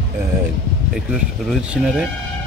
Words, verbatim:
एक रोहित सिन्हारे